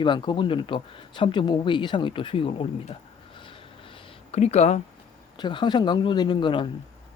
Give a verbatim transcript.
지만 그분들은 또 삼 점 오 배 이상의 또 수익을 올립니다. 그러니까 제가 항상 강조드리는 거는